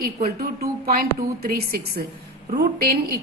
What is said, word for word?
equal to two point two three six. Root ten